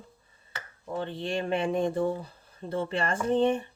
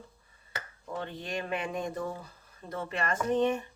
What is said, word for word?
और ये मैंने दो दो प्याज लिए,